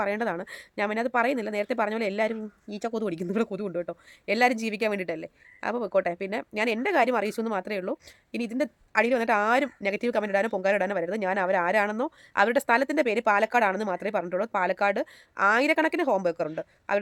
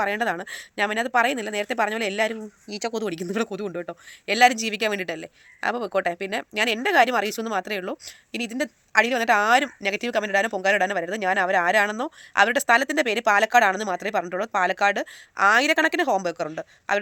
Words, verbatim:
പറയേണ്ടതാണ്. ഞാൻ പിന്നെ അത് പറയുന്നില്ല. നേരത്തെ പറഞ്ഞ പോലെ എല്ലാവരും ഈച്ച കൊതു പഠിക്കും, നിങ്ങൾ കൊതു ഉണ്ട് കേട്ടോ, എല്ലാവരും ജീവിക്കാൻ വേണ്ടിയിട്ടല്ലേ. അപ്പോൾ വെക്കോട്ടെ. പിന്നെ ഞാൻ എൻ്റെ കാര്യം അറിയിച്ചു എന്ന് മാത്രമേ ഉള്ളൂ. ഇനി ഇതിൻ്റെ അടിയിൽ വന്നിട്ട് ആരും നെഗറ്റീവ് കമൻറ്റ് ഇടാനോ പൊങ്കാല ഇടാനോ വരരുത്. ഞാൻ അവരാരാണെന്നോ അവരുടെ സ്ഥലത്തിൻ്റെ പേര് പാലക്കാടാണെന്ന് മാത്രമേ പറഞ്ഞിട്ടുള്ളൂ. പാലക്കാട് ആയിരക്കണക്കിന് ഹോം ബേക്കറുണ്ട്.